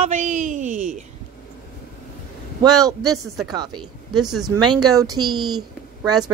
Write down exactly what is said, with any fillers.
Coffee! Well, this is the coffee. This is mango tea, raspberry.